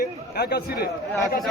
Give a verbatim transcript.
একাশি রে